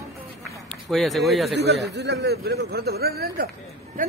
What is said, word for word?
গৈ আছে গৈ আছে গৈ আছে